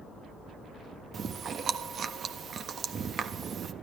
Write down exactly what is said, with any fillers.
(no speech)